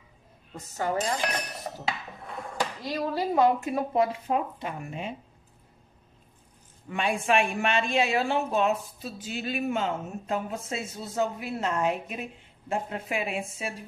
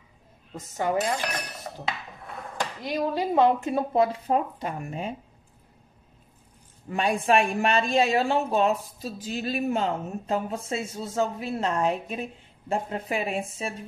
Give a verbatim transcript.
O sal é a gosto. E o limão, que não pode faltar, né? Mas aí, Maria, eu não gosto de limão. Então, vocês usam o vinagre da preferência de